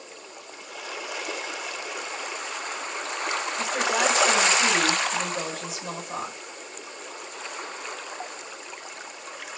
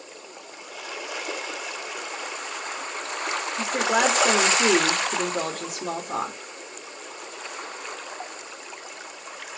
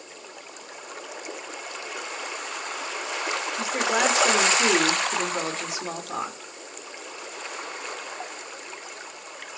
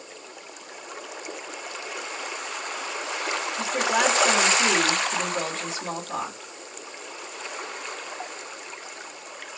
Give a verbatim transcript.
Mister Gladstone, too, could indulge in small talk.